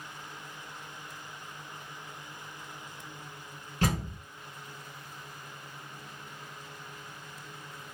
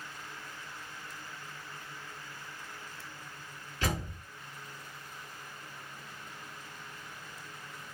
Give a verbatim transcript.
(no speech)